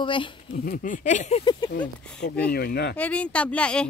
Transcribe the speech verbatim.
Huwag ganyan yun na. Eri yung tabla eh.